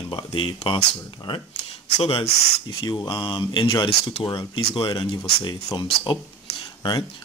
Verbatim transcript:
the password. All right, so guys, if you um, enjoy this tutorial, please go ahead and give us a thumbs up. All right,